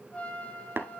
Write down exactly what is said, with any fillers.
(no speech)